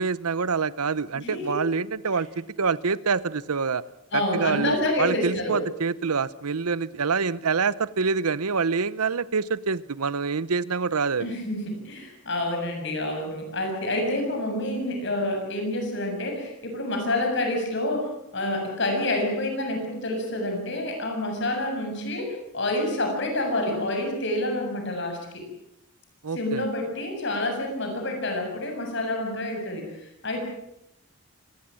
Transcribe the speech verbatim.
వేసినా గూడా అలా కాదు. అంటే వాళ్ళేంటంటే వాళ్ళ చిటికి వాళ్ళ చేత్తో ఏస్తారు చూసావా అవును. కరెక్ట్‌గా ఆళ్ళు. అందాజగా వాళ్ళకి ఏస్తారు. తెలిసిపోద్ది చేతులు ఆ స్మెల్ అనేది ఎలా ఎన్ ఎలా ఏస్తారో తెలీదు గానీ వాళ్ళేం గాలినా టేస్ట్ వచ్చేసిద్ది. మనం ఏం చేసినా గూడా రాదది. అవునండి. అవును. అయితే అయితే మా మమ్మీ ఆహ్, ఏం చేస్తదంటే ఇప్పుడు మసాలా కర్రీస్‌లో ఆహ్, కర్రీ అయిపోయిందని ఎప్పుడు తెలుస్తదంటే ఆ మసాలా నుంచి ఆయిల్ సెపరేట్ అవ్వాలి. ఆయిల్ తేలాలన్నమాట లాస్ట్‌కి. ఓకే. సిమ్‌లో పెట్టి చాలా సేపు మగ్గబెట్టాలి. అప్పుడే మసాలా వంకాయ అయితది. అయి